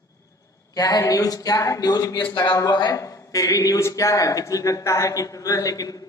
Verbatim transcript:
क्या है न्यूज, क्या है न्यूज में एस लगा हुआ है। फिर भी न्यूज क्या है, दिखने लगता है कि प्लूरल, लेकिन